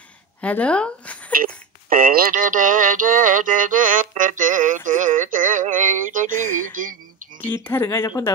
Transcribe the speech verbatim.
Hello? Gitar nga ako daw.